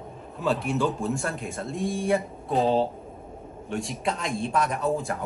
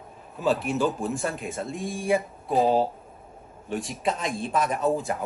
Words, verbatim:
咁啊見到本身其實呢一個類似加爾巴嘅鈎爪